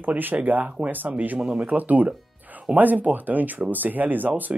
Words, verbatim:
pode chegar com essa mesma nomenclatura. O mais importante para você realizar o seu